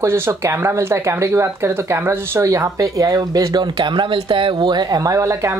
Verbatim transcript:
को जो so camera मिलता है। कैमरे की बात करें तो कैमरा जो सो यहाँ पे ए आई बेस्ड ऑन कैमरा मिलता है, वो है एम आई वाला कैमरा।